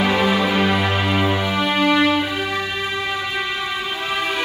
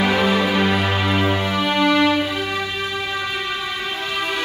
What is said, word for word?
(no speech)